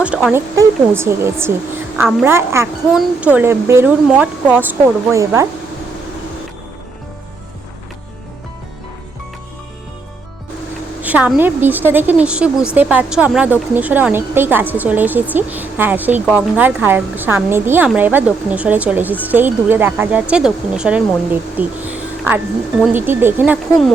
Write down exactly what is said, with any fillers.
অনেকটাই পৌঁছে গেছি। আমরা এখন চলে বেলুড় মঠ ক্রস করব এবার। সামনের ব্রিজটা দেখে নিশ্চয়ই বুঝতে পারছো আমরা দক্ষিণেশ্বরে অনেকটাই কাছে চলে এসেছি। হ্যাঁ, সেই গঙ্গার ঘাট সামনে দিয়ে আমরা এবার দক্ষিণেশ্বরে চলে এসেছি। সেই দূরে দেখা যাচ্ছে দক্ষিণেশ্বরের মন্দিরটি, আর মন্দিরটি দেখে না খুব